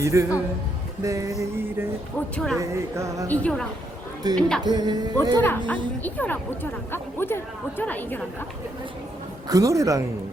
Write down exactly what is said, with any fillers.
내일은 내일에 어쩌라 이겨라 안다 어쩌라 아, 이겨라 어쩌라까 어쩌 어쩌라 이겨라까 그 노래랑